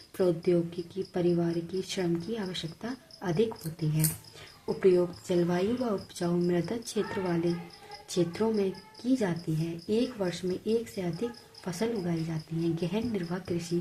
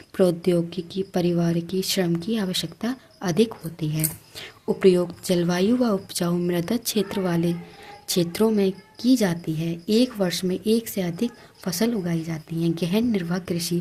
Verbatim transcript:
प्रौद्योगिकी पारिवारिक श्रम की आवश्यकता अधिक होती है। उपयोग जलवायु व उपजाऊ मृदा क्षेत्र वाले क्षेत्रों में की जाती है। एक वर्ष में एक से अधिक फसल उगाई जाती हैं। गहन निर्वाह कृषि